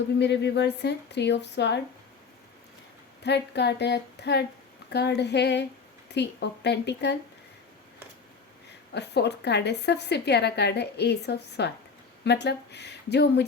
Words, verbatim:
जो भी मेरे व्यूवर्स हैं, three of sword. Third card है थर्ड कार्ड है थ्री ऑफ पेंटिकल और फोर्थ कार्ड है, सबसे प्यारा कार्ड है एस ऑफ स्वार्ड। मतलब जो मुझे